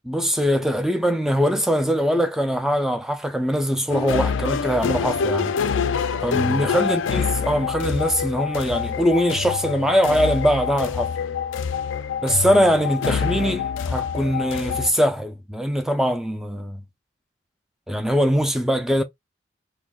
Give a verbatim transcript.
بص، هي تقريبا هو لسه ما نزل، وقال لك انا هعلن على الحفله، كان منزل صوره هو واحد كمان كده هيعملوا حفله يعني. فمخلي الناس اه مخلي الناس ان هم يعني يقولوا مين الشخص اللي معايا، وهيعلن بعدها على الحفله. بس انا يعني من تخميني هتكون في الساحل، لان طبعا يعني هو الموسم بقى الجاي ده.